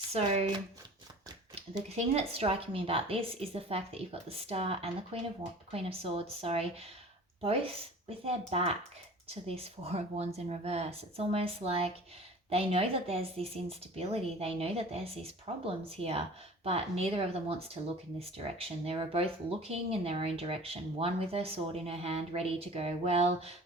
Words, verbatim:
So the thing that's striking me about this is the fact that you've got the Star and the Queen of Queen of Swords, sorry, both with their back to this Four of Wands in reverse. It's almost like they know that there's this instability. They know that there's these problems here, but neither of them wants to look in this direction. They were both looking in their own direction, one with her sword in her hand, ready to go, well,